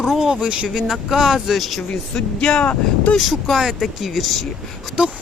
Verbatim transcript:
суровий, що він наказує, що він суддя, той шукає такі вірші. Хто